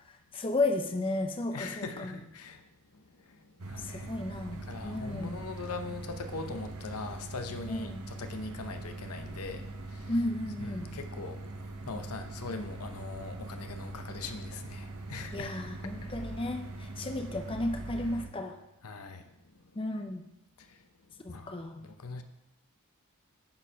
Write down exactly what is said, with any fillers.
すごいですね。そうかそうか。すごいな。だから本物のドラムを叩こうと思ったらスタジオに叩きに行かないといけないんで、うんうんうん、結構、まあ、それもあのお金がかかる趣味ですね。いやー本当にね、趣味ってお金かかりますから。はい。うん。そうか。僕の